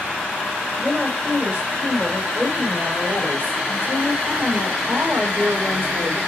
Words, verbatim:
When our crew is tumbled with working letters, until we find that all our dear ones will